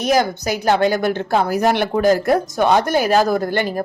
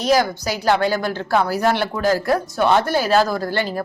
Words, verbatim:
நிறைய வெப்சைட்ல அவைலபிள் இருக்கு, அமேசான்ல கூட இருக்கு. ஸோ அதுல ஏதாவது ஒரு இதுல நீங்க